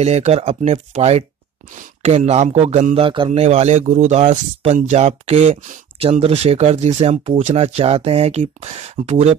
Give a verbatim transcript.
लेकर अपने फाइट के नाम को गंदा करने वाले गुरुदास पंजाब के चंद्रशेखर जी से हम पूछना चाहते हैं कि पूरे